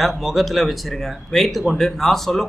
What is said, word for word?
முகத்துல வச்சிருங்க. வைத்துக்கொண்டு நான் சொல்ல